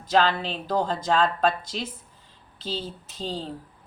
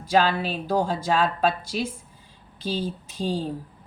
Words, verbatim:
जानने दो हज़ार पच्चीस की थीम।